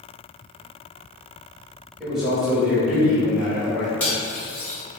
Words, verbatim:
It was also their duty when not outright